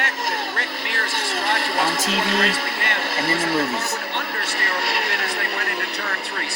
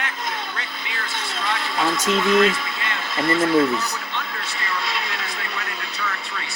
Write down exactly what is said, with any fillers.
On T V and in the movies.